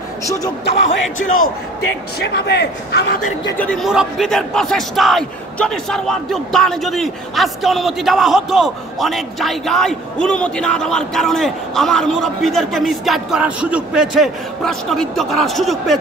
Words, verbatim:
সুযোগ দেওয়া হয়েছিল। ঠিক সেভাবে আমাদেরকে যদি মুরব্বীদের প্রচেষ্টায় যদি সরওয়ার্দী উদ্যানে যদি আজকে অনুমতি দেওয়া হতো, অনেক জায়গায় অনুমতি না দেওয়ার কারণে আমার মুরব্বীদেরকে মিসগাইড করার সুযোগ পেয়েছে, প্রশ্নবিদ্ধ করার সুযোগ পেয়েছে।